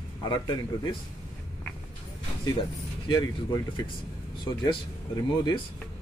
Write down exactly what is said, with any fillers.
adapter into this. See that here it is going to fix. So just remove this